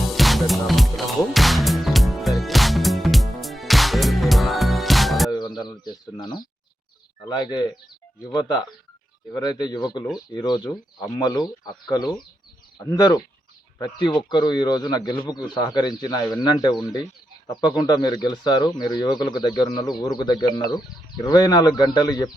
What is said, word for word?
అభివందనలు చేస్తున్నాను. అలాగే యువత ఎవరైతే యువకులు ఈరోజు అమ్మలు అక్కలు అందరూ ప్రతి ఒక్కరూ ఈరోజు నా గెలుపుకు సహకరించి నా వెన్నంటే ఉండి తప్పకుండా మీరు గెలుస్తారు. మీరు యువకులకు దగ్గర ఉన్నారు, ఊరుకు దగ్గర ఉన్నారు. ఇరవై నాలుగు గంటలు